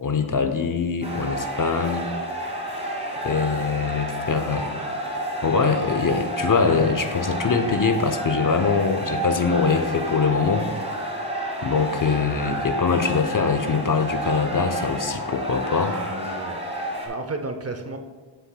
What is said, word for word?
en Italie, en Espagne, et faire. En vrai, il y a- tu vois, il y a- je pense à tous les pays parce que j'ai vraiment, j'ai quasiment rien fait pour le moment. Donc, euh, il y a pas mal de choses à faire et tu me parlais du Canada, ça aussi, pourquoi pas. Ouais. Bah, en fait, dans le classement,